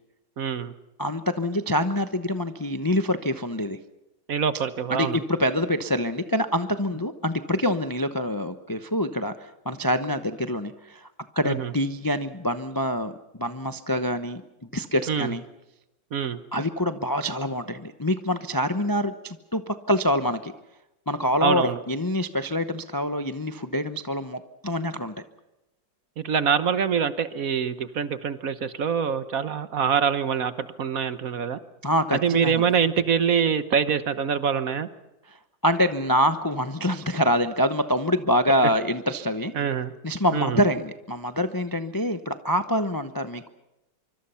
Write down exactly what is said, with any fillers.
హ్మ్. అంతకు మించి చార్మినార్ దగ్గర మనకి నీలోఫర్ కేఫ్ ఉండేది. నీలోఫర్ కేఫ్. అంటే అవును. ఇప్పుడు పెద్దది పెట్టేసారులెండి. కానీ అంతకుముందు అంటే ఇప్పటికే ఉంది నీలోఫర్ కేఫ్ ఇక్కడ మన చార్మినార్ దగ్గరలోనే. అక్కడ హుహు. టీ గాని, బన్ మ బన్ మస్కా గాని, బిస్కెట్స్ హ్మ్. గాని హ్మ్. అవి కూడా బా చాలా బావుంటాయండి. మీకు మనకి చార్మినార్ చుట్టుపక్కల చాలు మనకి. మనకు ఆల్ ఓవర్ అవునవును. ఎన్ని స్పెషల్ ఐటెమ్స్ కావాలో, ఎన్ని ఫుడ్ ఐటెమ్స్ కావాలో మొత్తం అన్నీ అక్కడుంటాయి. ఇట్లా నార్మల్‌గా మీరంటే ఈ డిఫరెంట్, డిఫరెంట్ ప్లేసెస్‌లో చాలా ఆహారాలు మిమ్మల్ని ఆకట్టుకున్నాయి అంటున్నారు గదా! ఆ! అది ఖచ్చితంగా. మీరేమైనా ఇంటికెళ్ళి ట్రై చేసిన సందర్భాలున్నాయా? అంటే నాకు వంటలంతగా రాదండి. కాపోతే మా తమ్ముడికి బాగా ఇంట్రెస్ట్ అవి. ఆహా! నెక్స్ట్ మా హ్మ్. మదర్ అండి. మా మదర్‌కేంటంటే ఇప్పుడు ఆపాలను అంటారు మీకు